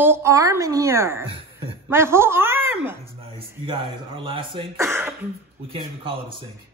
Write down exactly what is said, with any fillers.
whole arm in here. My whole arm. That's nice. You guys, our last sink, we can't even call it a sink.